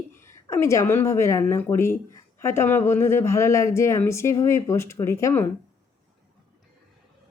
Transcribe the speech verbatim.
আমি যেমনভাবে রান্না করি, হয়তো আমার বন্ধুদের ভালো লাগছে, আমি সেইভাবেই পোস্ট করি। কেমন?